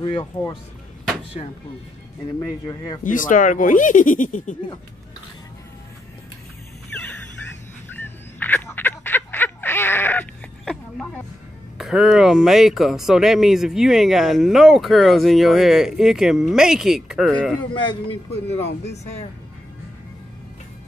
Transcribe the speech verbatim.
Real horse shampoo, and it made your hair feel you like started going yeah. Curl maker. So that means if you ain't got no curls in your hair, it can make it curl. Can you imagine me putting it on this hair?